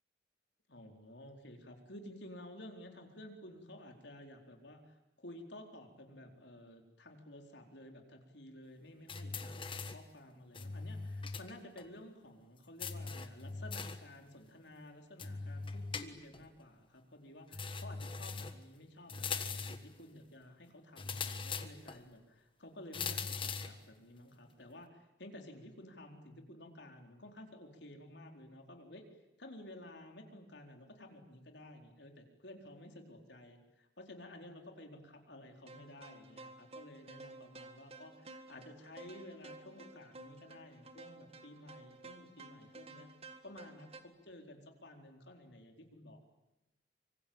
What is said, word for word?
อ๋อโอเคครับคือจริงๆแล้วเรื่องเนี้ยทางเพื่อนคุณเขาอาจจะอยากแบบว่าคุยโต้ตอบกันแบบเอ่อทางโทรศัพท์เลยแบบทันทีเลยไม่ไม่ค่อยจะข้อความอะไรเนาะอันเนี้ยมันน่าจะเป็นเรื่องของเขาเรียกว่าอะไรอะลักษณะการสนทนาลักษณะการพูดคุยกันมากกว่าครับพอดีว่าเขาอาจจะชอบแบบนี้ไม่ชอบแบบสิ่งที่คุณอยากจะให้เขาทำก็เลยกลายเหมือนเขาก็เลยไม่อยากจะตอบกลับแบบนี้มั้งครับแต่ว่าเพียงแต่สิ่งที่คุณทำสิ่งที่คุณต้องการมันค่อนข้างจะโอเคมากๆเลยเนาะก็แบบเฮ้ย ถ้ามีเวลาไม่ตรงกันอะเราก็ทำแบบนี้ก็ได้อย่างงี้เออแต่เพื่อนเขาไม่สะดวกใจเพราะฉะนั้นอันเนี้ยเราก็ไปบังคับอะไรเขาไม่ได้อย่างเงี้ยครับก็เลยแนะนำประมาณว่าก็อาจจะใช้เวลาช่วงโอกาสนี้ก็ได้อย่างช่วงแบบปีใหม่ช่วงปีใหม่ช่วงเนี้ยก็มานัดพบเจอกันสักวันหนึ่งก็ไหนๆอย่างที่คุณบอก